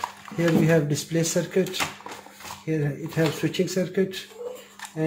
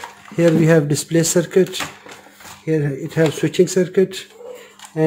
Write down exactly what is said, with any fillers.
Here we have display circuit. Here it has switching circuit.